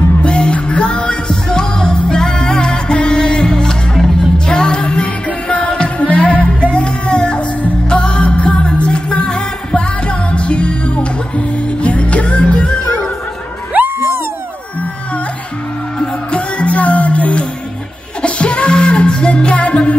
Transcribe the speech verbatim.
I'm not good at talking. I should have got